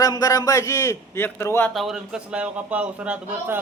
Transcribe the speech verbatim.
गरम गरम भाजी. एकतर वातावरण कसलं आहे का, पाऊस रातभर